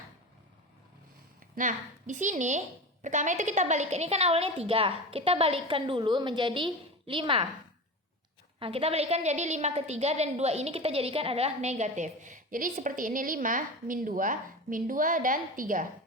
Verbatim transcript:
Nah, di sini pertama itu kita balikan, ini kan awalnya tiga. Kita balikkan dulu menjadi lima. Nah, kita balikan jadi lima ke tiga dan dua ini kita jadikan adalah negatif. Jadi seperti ini lima, min dua, min dua, dan tiga.